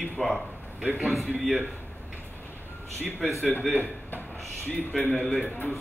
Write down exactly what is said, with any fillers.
Echipa de consilieri și P S D și P N L plus